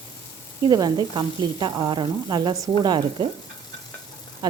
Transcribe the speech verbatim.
இது வந்து கம்ப்ளீட்டாக ஆறணும். நல்லா சூடாக இருக்குது.